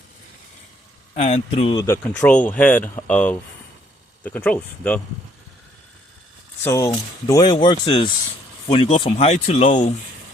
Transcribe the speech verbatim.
and through the control head of the controls. Duh. So the way it works is when you go from high to low,